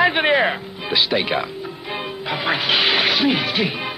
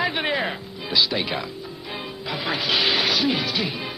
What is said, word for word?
Engineer! The stakeout. Oh, Frankie. It's me, it's me.